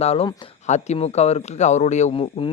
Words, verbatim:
இருந்தாலும் அதிமுகவிற்கு அவருடைய